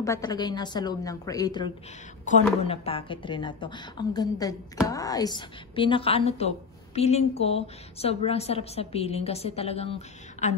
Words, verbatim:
ba talaga yung nasa loob ng Creator Combo na packet rin na to. Ang ganda guys. Pinaka ano to, feeling ko sobrang sarap sa feeling kasi talagang ano